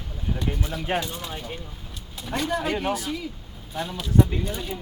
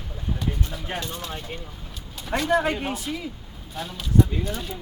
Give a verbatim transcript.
Lagay mo lang dyan. Ay, naka-J C. Paano mo sasabihin?